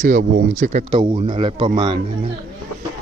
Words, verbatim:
เสื้อวงเสื้อการ์ตูนอะไรประมาณนั้นนะ